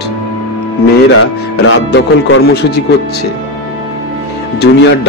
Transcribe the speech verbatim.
মেয়েরা রাত দখল কর্মসূচি করছে। জুনিয়র